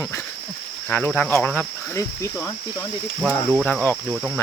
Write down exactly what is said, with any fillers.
หารูทางออกนะครับว่ารูทางออกอยู่ตรงไหน